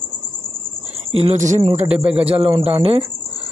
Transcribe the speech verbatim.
ఇల్లు వచ్చేసి నూట డెబ్బై గజాల్లో ఉంటా అండి.